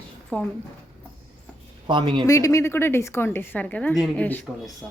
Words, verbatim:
Farming farming వీటి మీద కూడా డిస్కౌంట్ ఇస్తారు కదా? దీనికి డిస్కౌంట్ ఇస్తారు.